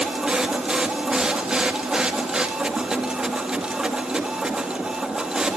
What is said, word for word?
(no speech)